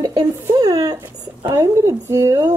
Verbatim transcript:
In fact, I'm going to do